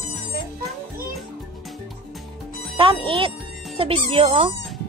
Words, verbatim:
Come eat. Come eat. Sa video, oh.